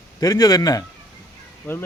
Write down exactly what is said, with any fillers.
தெரிஞ்சது என்ன?